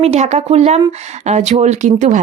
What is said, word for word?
আমি ঢাকা খুললাম, ঝোল কিন্তু